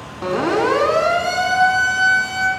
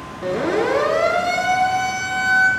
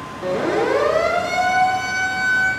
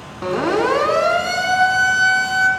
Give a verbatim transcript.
(no speech)